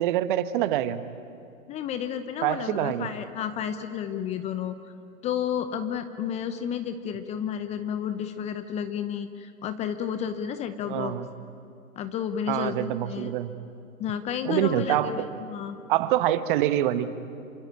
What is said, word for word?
तेरे घर पे एलेक्सा लगाया गया? नहीं, मेरे घर पे ना वो फायर स्टिक लगा हुआ है, लगाया गया? फायर हाँ, फायर स्टिक लगी हुई है दोनों। तो अब मैं मैं उसी में ही देखती रहती हूँ। अब हमारे घर में वो डिश वगैरह तो लगी नहीं, और पहले तो वो चलती थी ना सेट टॉप हाँ हाँ बॉक्स, अब तो वो भी नहीं हाँ, चलते सेट टॉप बॉक्स इतने। हो गए। हाँ, कई वो भी घरों नहीं में चलता लगे अब हुए तो। हैं। हाँ। अब तो हाइप चले गई वाली।